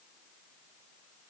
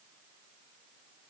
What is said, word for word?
(no speech)